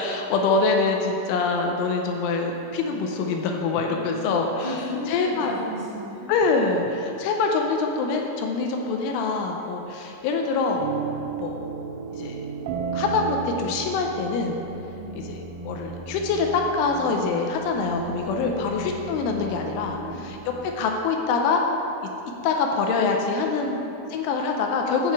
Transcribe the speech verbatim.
어 "너네는 진짜 너네 정말 피는 못 속인다."고 막 이러면서 아 "제발" 정리하시는구나. 예. "제발 정리정돈해 정리정돈해라." 뭐 예를 들어 뭐 이제 하다못해 좀 심할 때는 이제 뭐를 휴지를 닦아서 이제 하잖아요. 그럼 이거를 바로 휴지통에 넣는 게 아니라 옆에 갖고 있다가 이 '이따가 버려야지.' 하는 생각을 하다가 결국엔